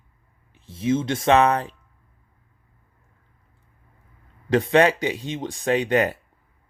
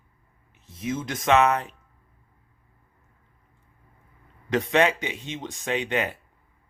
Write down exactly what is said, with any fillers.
you decide. The fact that he would say that